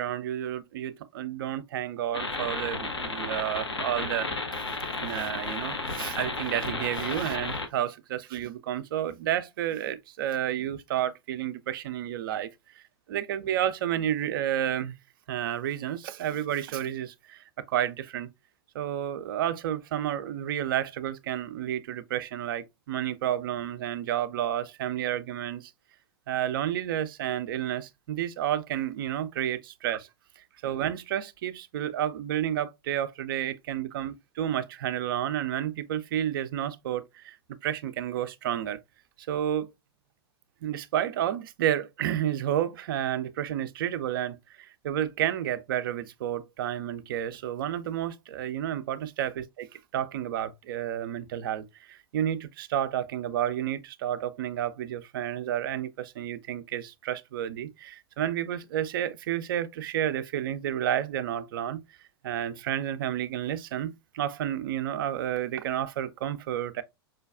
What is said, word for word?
around you, you, you th- don't thank God for the mm, uh, all the uh, you know everything that He gave you and how successful you become. So that's where it's uh, you start feeling depression in your life. There can be also many re- uh, uh, reasons. Everybody's stories is are quite different. So also some are real life struggles can lead to depression, like money problems and job loss, family arguments, uh, loneliness and illness. These all can you know create stress. So when stress keeps build up, building up day after day, it can become too much to handle alone. And when people feel there's no support, depression can go stronger. So despite all this, there is hope, and depression is treatable, and people can get better with sport, time, and care. So one of the most uh, you know important step is take, talking about uh, mental health. You need to start talking about. You need to start opening up with your friends or any person you think is trustworthy. So when people uh, say, feel safe to share their feelings, they realize they're not alone, and friends and family can listen. Often, you know, uh, uh, they can offer comfort